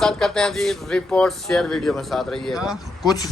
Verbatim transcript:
साथ करते हैं जी रिपोर्ट शेयर वीडियो में साथ रहिएगा। कुछ